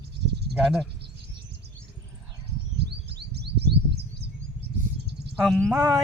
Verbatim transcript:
गाणं. अम्मा